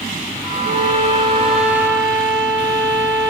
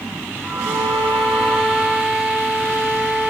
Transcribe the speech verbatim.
(no speech)